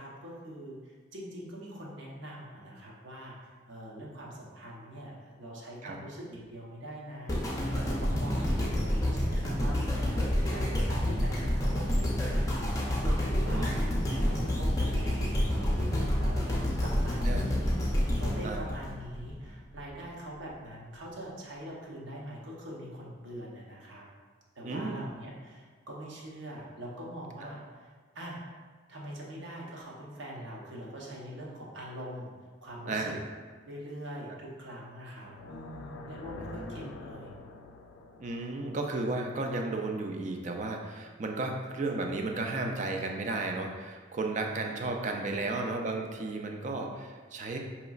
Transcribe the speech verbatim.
ครับก็คือจริงๆก็มีคนแนะนำนะครับว่าเอ่อเรื่องความสัมพันธ์เนี่ยเราใช้ความรู้สึกอย่างเดียวไม่ได้นะรายได้เขาแบบนั้นเขาจะใช้เราคืนได้ไหมก็เคยมีคนเตือนอะนะครับแต่อืว่ามเราเนี่ยก็ไม่เชื่อเราก็มองว่าอะทำไมจะไม่ได้ก็เขาเป็นแฟนเราคือเราก็ใช้ในเรื่องของอารมณ์ความรู้สึกอาเรื่อยๆทุกครั้งนะครับอืมเรียกว่าไม่ค่อยเก็บเลยอืมก็คือว่าก็ยังโดนอยู่อีกแต่ว่ามันก็เรื่องแบบนี้มันก็ห้ามใจกันไม่ได้เนาะคนรักกันชอบกันไปแล้วเนาะบางทีมันก็ใช้